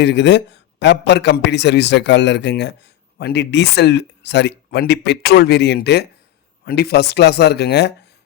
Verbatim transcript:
இருக்குது. Paper company service ரெக்கார்டில் இருக்குங்க. வண்டி டீசல் சாரி வண்டி பெட்ரோல் வேரியண்ட்டு. வண்டி ஃபஸ்ட் கிளாஸாக இருக்குங்க.